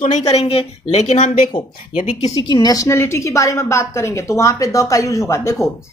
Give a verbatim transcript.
तो नहीं करेंगे। लेकिन हम देखो यदि किसी की नेशनलिटी के बारे में बात करेंगे तो वहां पे द का यूज होगा। देखो